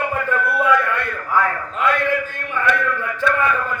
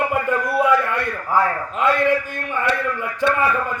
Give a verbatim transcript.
ரூபாய் ஆயிரம் ஆயிரத்தையும் ஆயிரம் லட்சமாக